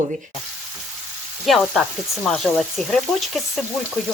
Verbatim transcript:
Я отак підсмажила ці грибочки з цибулькою.